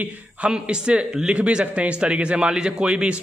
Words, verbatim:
हम इससे लिख भी सकते हैं इस तरीके से। मान लीजिए कोई भी